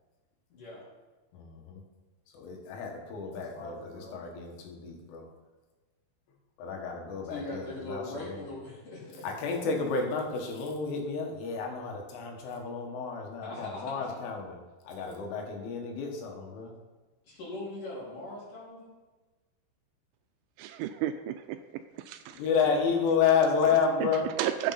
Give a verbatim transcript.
Yeah. Mm-hmm. So it, I had to pull back though because it started getting too deep, bro. But I gotta go so back in. I can't take a break now because Shalom hit me up. Yeah, I know how to time travel on Mars now. I got a Mars calendar. I gotta go back again and get something, bro. Shalom, you got a Mars calendar? Get that evil ass laugh, bro.